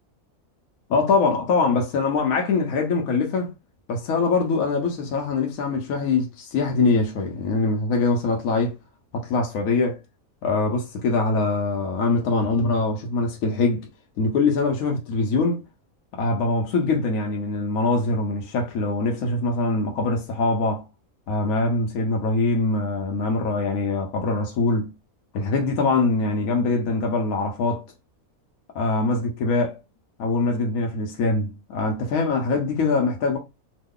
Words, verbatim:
اه طبعا طبعا، بس انا مع- معاك ان الحاجات دي مكلفه. بس انا برضو انا بص صراحه انا نفسي اعمل شويه سياحه دينيه شويه، يعني محتاجه مثلا اطلع ايه، اطلع السعوديه. آه بص كده على، اعمل طبعا عمره واشوف مناسك الحج، ان كل سنه بشوفها في التلفزيون. آه ببقى مبسوط جدا يعني من المناظر ومن الشكل، ونفسي اشوف مثلا مقابر الصحابه، آه مقام سيدنا ابراهيم، آه مقام الر- يعني قبر الرسول. الحاجات دي طبعا يعني جامده جدا، جبل عرفات، آه مسجد كباء، أول مسجد بنا في الإسلام. آه أنت فاهم، أنا الحاجات دي كده محتاج.